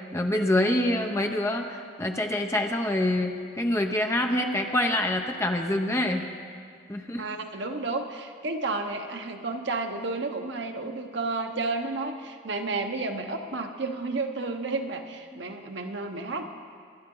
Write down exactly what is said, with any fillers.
ở bên dưới mấy đứa ờ, chạy chạy chạy xong rồi cái người kia hát hết cái quay lại là tất cả phải dừng ấy. À đúng đúng, cái trò này à, con trai của tôi nó cũng hay rủ tôi co chơi, nó nói mẹ mẹ bây giờ mẹ úp mặt vô vô tường đi, mẹ mẹ mẹ mẹ hát